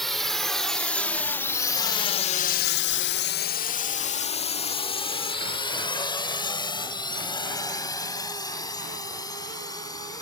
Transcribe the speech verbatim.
(no speech)